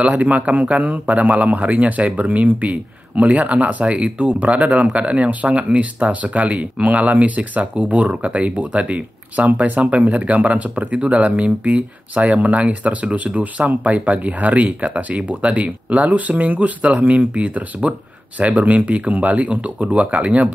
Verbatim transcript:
Setelah dimakamkan, pada malam harinya saya bermimpi melihat anak saya itu berada dalam keadaan yang sangat nista sekali, mengalami siksa kubur, kata ibu tadi. Sampai-sampai melihat gambaran seperti itu dalam mimpi, saya menangis terseduh-seduh sampai pagi hari, kata si ibu tadi. Lalu seminggu setelah mimpi tersebut, saya bermimpi kembali untuk kedua kalinya